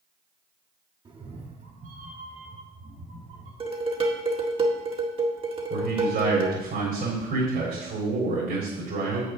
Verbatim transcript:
or he desired to find some pretext for war against the Dryhope